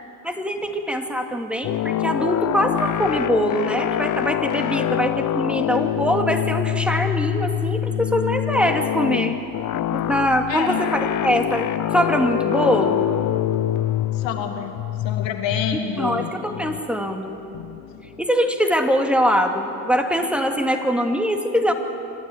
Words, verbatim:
Mas a gente tem que pensar também, porque adulto quase não come bolo, né? Vai, vai ter bebida, vai ter comida. O bolo vai ser um charminho, assim, para as pessoas mais velhas comer. Na, quando você faz festa, sobra muito bolo? Sobra, sobra bem. Não, é isso que eu tô pensando. E se a gente fizer bolo gelado? Agora pensando assim na economia, e se fizer